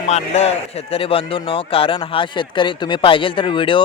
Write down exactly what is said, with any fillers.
मानलं शेतकरी बंधूंनो, कारण हा शेतकरी तुम्ही पाहिजे तर व्हिडिओ